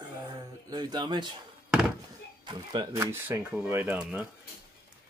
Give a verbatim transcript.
Uh, no damage. I bet these sink all the way down now.